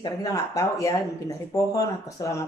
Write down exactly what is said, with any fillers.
Sekarang kita nggak tahu ya, mungkin dari pohon atau selama